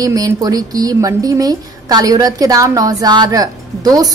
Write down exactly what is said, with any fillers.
मैनपुरी की मंडी में काली उड़द के दाम नौ हजार दो